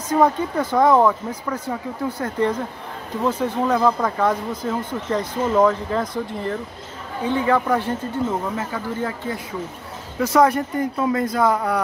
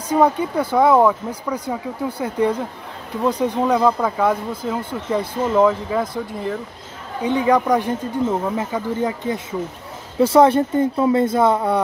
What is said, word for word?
Esse precinho aqui, pessoal, é ótimo. Esse precinho aqui eu tenho certeza que vocês vão levar para casa, vocês vão sortear a sua loja, ganhar seu dinheiro e ligar para a gente de novo. A mercadoria aqui é show. Pessoal, a gente tem também a, a